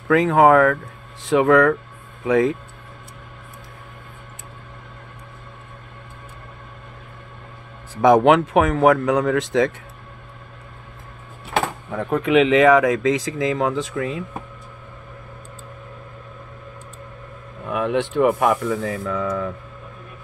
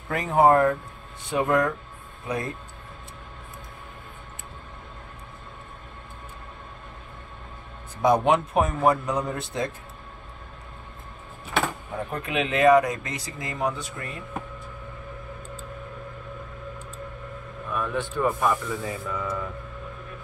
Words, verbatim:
spring hard silver plate. It's about one point one millimeter thick. I'm going to quickly lay out a basic name on the screen. Uh, let's do a popular name. Uh,